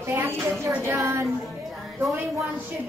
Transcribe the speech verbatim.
Baskets are done. The only one should